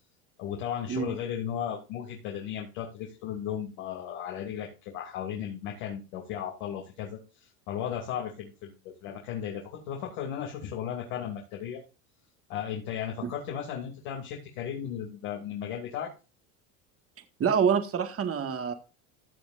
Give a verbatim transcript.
وطبعا الشغل مم. غير ان هو مجهد بدنيا، بتقعد تلف طول اليوم آه، على رجلك مع- حوالين المكن، لو في اعطال لو في كذا. فالوضع صعب في في, في الاماكن زي ده. فكنت بفكر ان انا اشوف شغلانه فعلا مكتبيه. آه انت يعني فكرت مثلا ان انت تعمل شيفت كارير من ال- من المجال بتاعك؟ لا هو انا بصراحه انا